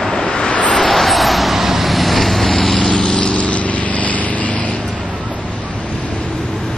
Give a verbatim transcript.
(no speech)